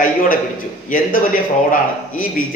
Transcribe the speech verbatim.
കയ്യോടെ പിടിച്ചു. എന്ത് വലിയ ഫ്രോഡാണ് ഈ ബി